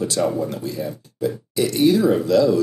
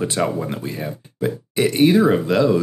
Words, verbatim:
puts out one that we have. But either of those